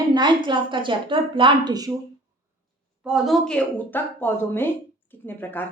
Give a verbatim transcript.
ninth class का chapter plant tissue, पौधों के ऊतक, पौधों में कितने प्रकार